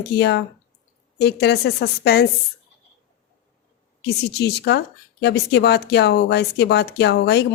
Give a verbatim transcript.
किया, एक तरह से सस्पेंस किसी चीज़ का कि अब इसके बाद क्या होगा, इसके बाद क्या होगा, एक